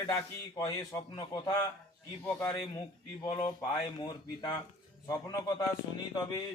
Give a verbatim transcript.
ডাকি কহে স্বপ্ন কথা, কি প্রকারে মুক্তি বল পায় মোর পিতা। স্বপ্ন কথা শুনি তবে